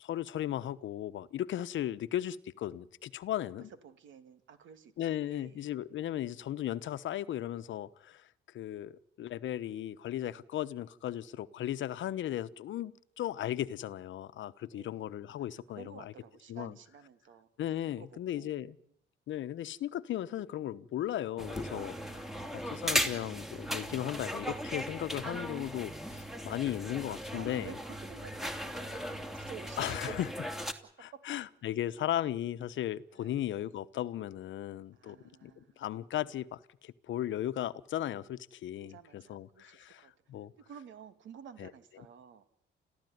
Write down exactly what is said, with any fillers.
서류 처리만 하고 막 이렇게 사실 느껴질 수도 있거든요, 특히 초반에는. 옆에서 보기에는 아 그럴 수 있죠. 네네네. 네. 이제 왜냐면 이제 점점 연차가 쌓이고 이러면서 그 레벨이 관리자에 가까워지면 가까워질수록 관리자가 하는 일에 대해서 좀 좀 알게 되잖아요. '아 그래도 이런 거를 하고 있었구나.' 그런 이런 것 걸 알게 같더라고요, 시간이 되지만 지나면서 네네. 보고 근데 보고. 이제 네 근데 신입 같은 경우는 사실 그런 걸 몰라요. 그래서 '회사는 그냥 뭐 "내 일을 한다." 이렇게 생각을 하는 경우도 많이 있는 것 같은데 아 이게 사람이 사실 본인이 여유가 없다 보면은 또 이거 아. 남까지 막 이렇게 볼 여유가 없잖아요, 솔직히. 맞아, 맞아. 그래서 그럴 수 있을 것 같아요. 뭐 근데 그러면 궁금한 게 하나 네네. 있어요.